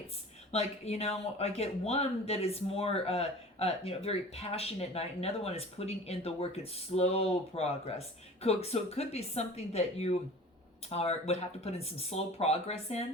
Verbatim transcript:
Like, you know, I get one that is more, uh, uh, you know, very passionate night. Another one is putting in the work. It's slow progress. So it could be something that you are would have to put in some slow progress in.